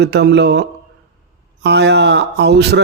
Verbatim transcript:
జీవితంలో ఆయా అవసరం